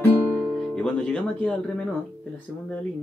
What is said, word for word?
Y cuando llegamos aquí al re menor de la segunda línea,